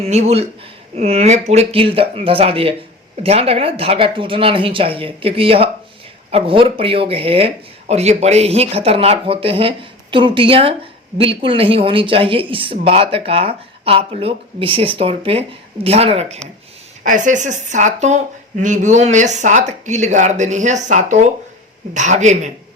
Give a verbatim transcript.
नीबुल में पूरे कील धंसा दिए। ध्यान रखना धागा टूटना नहीं चाहिए क्योंकि यह अघोर प्रयोग है और ये बड़े ही खतरनाक होते हैं। त्रुटियां बिल्कुल नहीं होनी चाहिए, इस बात का आप लोग विशेष तौर पे ध्यान रखें। ऐसे ऐसे सातों नींबुओं में सात कील गाड़ देनी है, सातों धागे में।